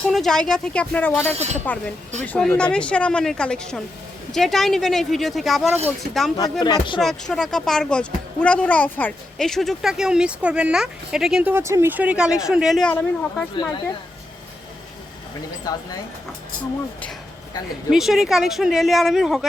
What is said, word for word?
কোনো জায়গা থেকে আপনারা অর্ডার করতে পারবেন। কম দামে সেরা মানের কালেকশন, যেটাই নেবেন এই ভিডিও থেকে। আবারও বলছি, দাম থাকবে মাত্র একশো টাকা পার গজ, উড়াধুরা অফার। এই সুযোগটা কেউ মিস করবেন না। এটা কিন্তু হচ্ছে মিশরি কালেকশন, রেলওয়ে আলামিন হকার্স মার্কেট, মিশরি কালেকশন, রেলওয়ে আলামিন হকার